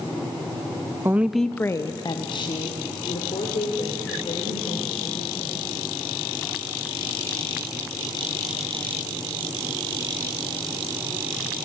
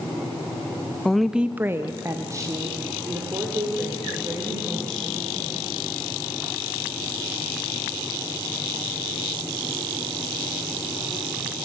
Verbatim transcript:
Only be brave, added she.